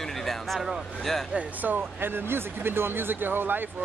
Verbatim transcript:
Down, Not so. at all. Yeah. Hey, so, and in music, you've been doing music your whole life? Or